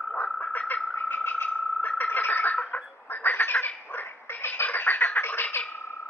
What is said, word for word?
(no speech)